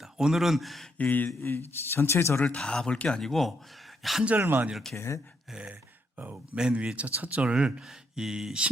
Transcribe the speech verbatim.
있습니다. 오늘은 이, 이 전체 절을 다 볼 게 아니고 한 절만 이렇게 에, 어, 맨 위에 첫 절을 이